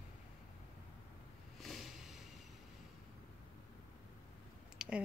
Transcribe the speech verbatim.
Evet.